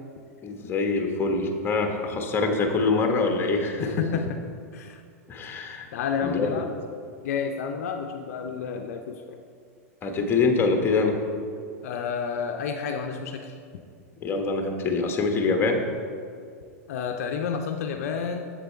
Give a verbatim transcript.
زي الفل. ها اخسرك زي كل مرة ولا ايه؟ تعالى يلا نلعب. جاهز؟ تعالى نلعب ونشوف بقى مين اللي اللي هيفوز فيها. هتبتدي انت ولا ابتدي انا؟ آه اي حاجه ما عنديش مشاكل. يلا انا هبتدي. عاصمة اليابان؟ آه تقريبا عاصمة اليابان